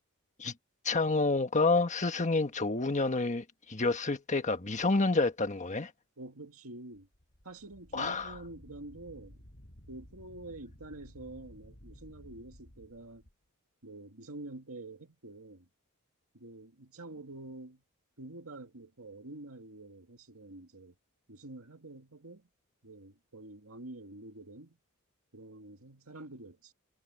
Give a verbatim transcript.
이창호가 스승인 조훈현을 이겼을 때가 미성년자였다는 거네? 어, 그렇지. 사실은 조훈현 구단도 그 프로에 입단해서 막 우승하고 이랬을 때가 뭐 미성년 때 했고, 그 이창호도 그보다 더 어린 나이에 사실은 이제 우승을 하고, 하고 이제 거의 왕위에 오르게 된 그런 사- 사람들이었지.